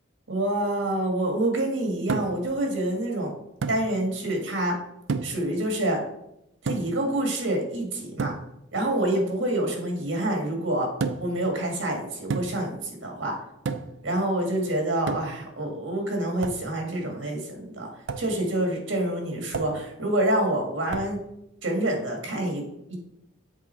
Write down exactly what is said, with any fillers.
我我我跟你一样，我就会觉得那种单元剧它属于就是它一个故事一集嘛，然后我也不会有什么遗憾，如果我没有看下一集或上一集的话，然后我就觉得，哎，我我可能会喜欢这种类型的。确实就是正如你说，如果让我完完整整的看一一